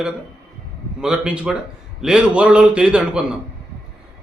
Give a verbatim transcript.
కదా మొదటి నుంచి కూడా లేదు, ఓరలోకి తెలియదు అనుకుందాం.